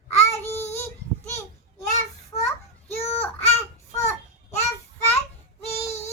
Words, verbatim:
R E T F O U R